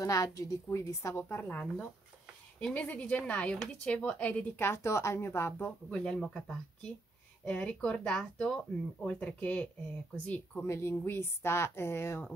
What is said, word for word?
personaggi di cui vi stavo parlando. Il mese di gennaio, vi dicevo, è dedicato al mio babbo Guglielmo Capacchi, eh, ricordato, mh, oltre che eh, così come linguista, eh,